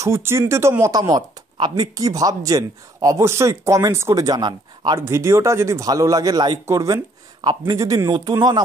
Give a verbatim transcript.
সুচিন্তিত মতামত আপনি কি ভাবছেন অবশ্যই কমেন্টস করে জানান। আর ভিডিওটা যদি ভালো লাগে লাইক করবেন। আপনি যদি নতুন হন